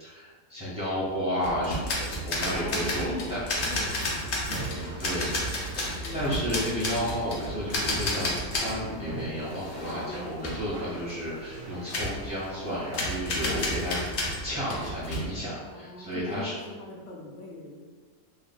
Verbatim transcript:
像腰花啊什么的，我们也会做，但对，但是这个腰花我们做就是像汤里面一样放辣椒，我们做的话就是用葱姜蒜，然后用油给它呛一下、淋一下，所以它是。